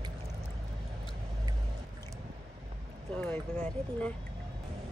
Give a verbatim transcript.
Rồi vừa thế đi nè.